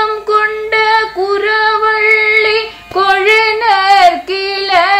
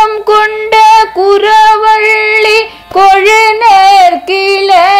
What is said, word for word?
கொண்ட குரவள்ளி கொழுநர் கிளை